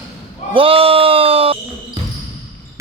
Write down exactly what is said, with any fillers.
와!